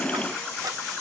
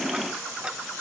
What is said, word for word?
(no speech)